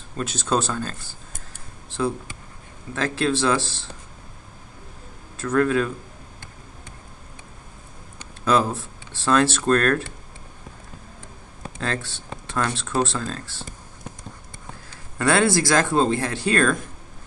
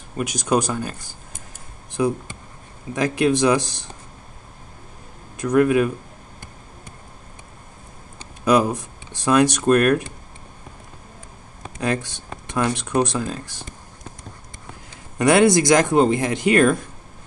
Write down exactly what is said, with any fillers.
which is cosine x. So that gives us derivative of sine squared x times cosine x. And that is exactly what we had here.